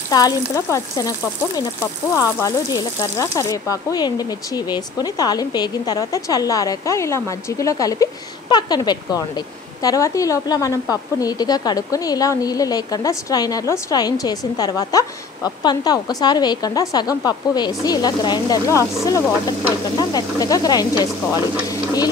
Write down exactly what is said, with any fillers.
తాలింపులో పచ్చిశనగపప్పు, మినపప్పు, ఆవాలు, జీలకర్ర, కరివేపాకు, ఎండుమిర్చి వేసుకొని తాలింపు వేగిన తర్వాత చల్లారాక ఇలా మజ్జిగలో కలిపి పక్కన పెట్టుకోండి. తర్వాత ఈ లోపల మనం పప్పు నీట్గా కడుక్కొని ఇలా నీళ్ళు లేకుండా స్ట్రైనర్లో స్ట్రైన్ చేసిన తర్వాత పప్పు అంతా ఒకసారి వేయకుండా సగం పప్పు వేసి ఇలా గ్రైండర్లో అస్సలు వాటర్ పోయకుండా మెత్తగా గ్రైండ్ చేసుకోవాలి. ఈ